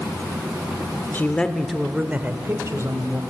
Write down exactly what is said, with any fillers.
She led me to a room that had pictures on the wall.